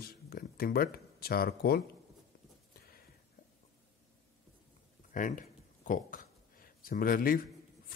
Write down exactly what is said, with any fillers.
nothing but charcoal and coke. Similarly,